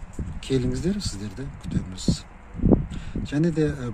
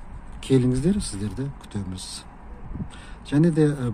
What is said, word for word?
Келіңіздер, сіздерді күтеміз. Және де